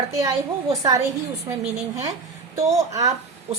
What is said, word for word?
पढ़ते आए हो वो सारे ही उसमें मीनिंग है, तो आप